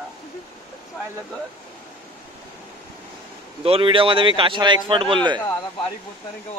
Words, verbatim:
दोन व्हिडिओ मध्ये मी काशाला एक्सपर्ट बोललोय.